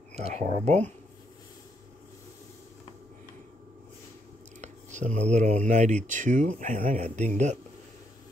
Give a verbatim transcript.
Not horrible. Some a little ninety-two. Man, I got dinged up.